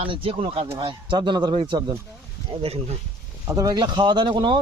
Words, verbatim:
মানে যে কোনো কাজে ভাই চাপ দেন, আপনার ভাই চাপ দেন। দেখেন ভাই আপনার ভাই এগুলা খাওয়া দাওয়া কোনো